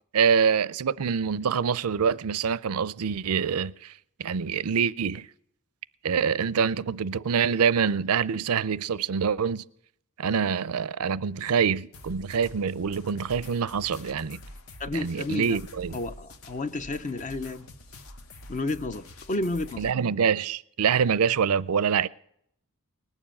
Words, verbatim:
آه سيبك من منتخب مصر دلوقتي، بس انا كان قصدي آه يعني ليه؟ آه انت انت كنت بتكون يعني دايما الاهلي سهل يكسب سان داونز. انا انا كنت خايف كنت خايف من واللي كنت خايف منه حصل يعني. يا ابني يا يعني ابني ليه ده طيب؟ هو هو انت شايف ان الاهلي لعب؟ من وجهة نظرك قول لي، من وجهة نظرك. الاهلي ما جاش الاهلي ما جاش ولا ولا لعب.